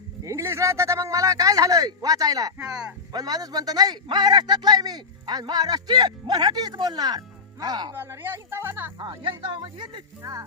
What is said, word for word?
English राहतं तर मग मला काय झालंय वाचायला, पण माणूस म्हणतो नाही महाराष्ट्रातला आहे मी आणि महाराष्ट्रीय मराठीच बोलणार.